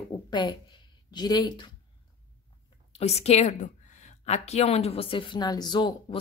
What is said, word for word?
o pé direito, o esquerdo, aqui onde você finalizou, você